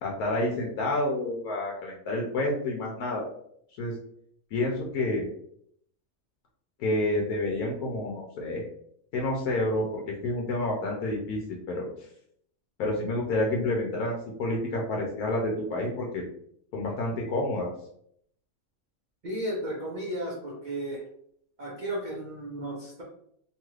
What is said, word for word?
a estar ahí sentado, a calentar el puesto y más nada. Entonces, pienso que, que deberían como, no sé, que no sé, bro, porque es que es un tema bastante difícil, pero, pero sí me gustaría que implementaran así políticas parecidas a las de tu país porque son bastante cómodas. Sí, entre comillas, porque aquí lo que nos